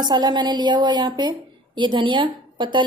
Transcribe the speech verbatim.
मसाला मैंने लिया हुआ यहाँ पे, ये धनिया पत्ता